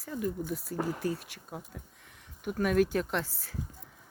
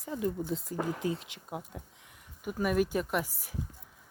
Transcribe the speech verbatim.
Сяду і буду сидіти їх чекати. Тут навіть якась